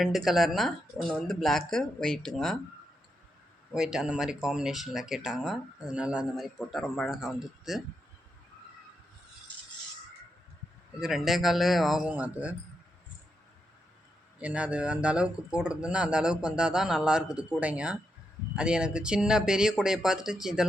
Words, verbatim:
ரெண்டு கலர்னால் ஒன்று வந்து பிளாக்கு ஒயிட்டுங்க. ஒயிட் அந்த மாதிரி காம்பினேஷனில் கேட்டாங்க, அதனால் அந்த மாதிரி போட்டால் ரொம்ப அழகாக வந்துடுது. இது ரெண்டே கால் ஆகும் அது, ஏன்னா அது அந்த அளவுக்கு போடுறதுன்னா அந்த அளவுக்கு வந்தால் தான் நல்லா இருக்குது கூடைங்க. அது எனக்கு சின்ன பெரிய கூடையை பார்த்துட்டு இதெல்லாம்